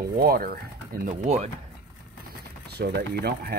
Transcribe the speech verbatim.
water in the wood so that you don't have